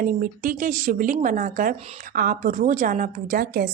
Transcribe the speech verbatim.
यानी मिट्टी के शिवलिंग बनाकर आप रोजाना पूजा कैसे